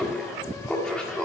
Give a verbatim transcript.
(no speech)